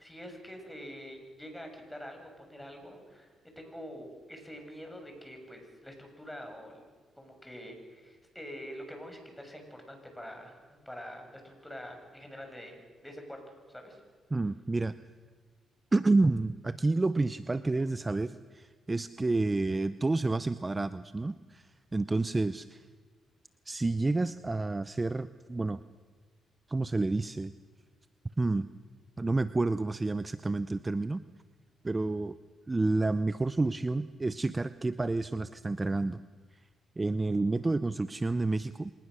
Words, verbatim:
si es que se llega a quitar algo, poner algo, eh, tengo ese miedo de que pues la estructura o como que eh, lo que vamos a quitar sea importante para, para la estructura en general de, de ese cuarto, ¿sabes? Mm, mira, aquí lo principal que debes de saber es que todo se basa en cuadrados, ¿no? Entonces, si llegas a hacer, bueno, ¿cómo se le dice? Hmm, no me acuerdo cómo se llama exactamente el término, pero la mejor solución es checar qué paredes son las que están cargando. En el método de construcción de México